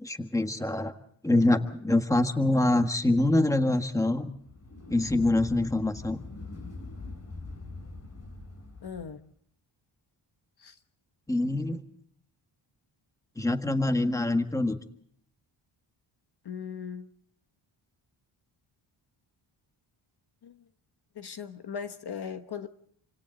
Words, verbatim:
Deixa eu pensar. Eu já, eu faço a segunda graduação em segurança da informação. Ah, E já trabalhei na área de produto. hum, deixa eu ver. Mas é, quando.